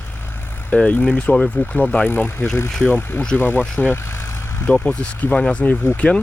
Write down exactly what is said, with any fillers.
Innymi słowy włóknodajną, jeżeli się ją używa właśnie do pozyskiwania z niej włókien.